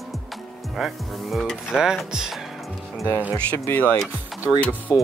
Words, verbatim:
All right, remove that. And then there should be like three to four